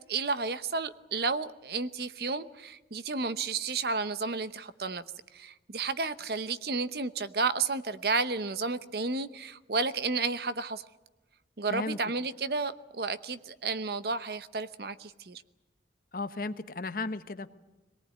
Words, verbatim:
إيه اللي هيحصل لو أنتِ في يوم جيتِ وما مشيتيش على النظام اللي أنتِ حاطاه لنفسِك. دي حاجة هتخلّيكِ إن أنتِ متشجعة أصلًا ترجعي لنظامِك تاني ولا كأن أي حاجة حصلت. جرّبي فهمتِك. تعملي كده وأكيد الموضوع هيختلف معاكِ كتير. آه فهمتِك، أنا هاعمل كده.